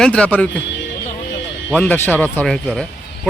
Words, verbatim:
ಹೇಳ್ತೀರಾ ವ್ಯಾಪಾರಕ್ಕೆ? ಒಂದು ಲಕ್ಷ ಅರವತ್ತು ಸಾವಿರ ಹೇಳ್ತಿದ್ದಾರೆ.